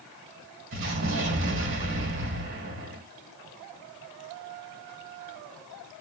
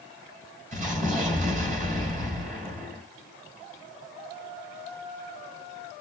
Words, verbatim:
(no speech)